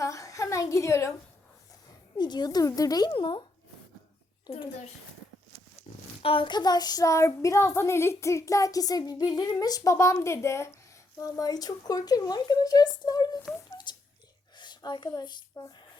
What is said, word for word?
Ah, hemen gidiyorum. Video durdurayım mı? Durdur. Dur. Arkadaşlar birazdan elektrikler kesebilirmiş babam dedi. Vallahi çok korkuyorum arkadaşlar. Arkadaşlar.